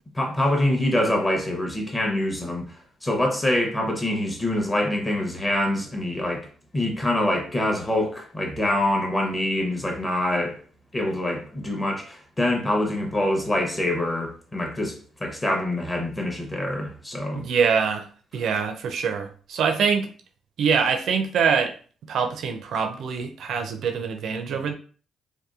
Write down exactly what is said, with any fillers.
Pa Palpatine, he does have lightsabers. He can use them. So let's say Palpatine, he's doing his lightning thing with his hands, and he like he kind of like has Hulk like down on one knee, and he's like not able to like do much. Then Palpatine can pull out his lightsaber and like just like stab him in the head and finish it there. So yeah, yeah, for sure. So I think yeah, I think that Palpatine probably has a bit of an advantage over